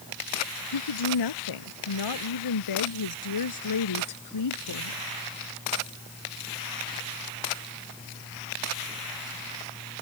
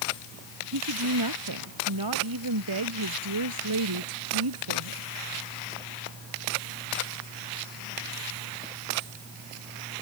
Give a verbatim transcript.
He could do nothing, not even beg his dearest lady to plead for him.